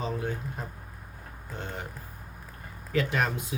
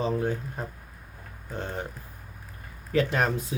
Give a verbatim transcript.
ลองเลยนะครับเวียดนามซื้อ